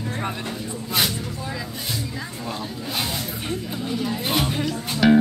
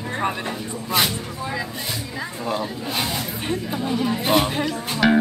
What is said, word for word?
Providence. Wow.